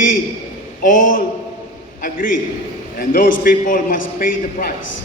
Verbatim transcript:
We all agree, and those people must pay the price.